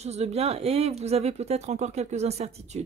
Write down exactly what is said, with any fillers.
chose de bien et vous avez peut-être encore quelques incertitudes.